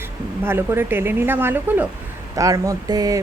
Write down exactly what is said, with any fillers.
ভালো করে টেলে নিলাম আলুগুলো, তার মধ্যে